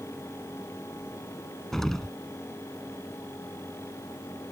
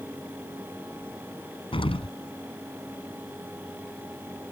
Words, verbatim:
(no speech)